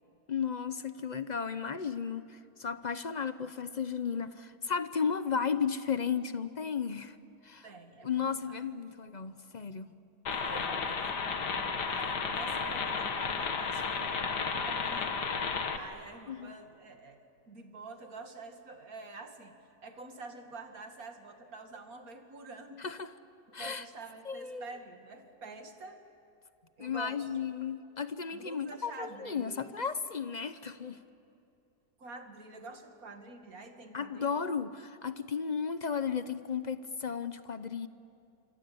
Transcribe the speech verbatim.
Nossa, que legal, imagino. Sou apaixonada por festa junina. Sabe, tem uma vibe diferente, não tem? Tem, é muito Nossa, é massa. muito legal, sério. É, é, essa comida de patriarcação é vinho. Aí as roupas é, é, de bota, eu gosto, é, isso que eu- é assim, é como se a gente guardasse as botas para usar uma vez por ano, porque é justamente nesse período. É festa, eu gosto. Imagino. Aqui também tem muita Blusa festa junina, só que não é xadrez, assim, né? Então, quadrilha, eu gosto de quadrilha, aí tem quadrilha. adoro! Aqui tem muita quadrilha, tem competição de quadrilha.